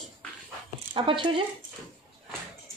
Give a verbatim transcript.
apa cuci?